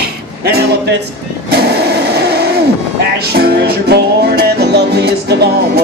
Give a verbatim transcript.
and elephants. Asher is your born, and the loveliest of all.